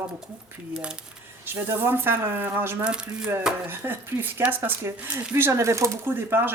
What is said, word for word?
beaucoup, puis euh, je vais devoir me faire un rangement plus, euh, plus efficace parce que vu que j'en avais pas beaucoup au départ,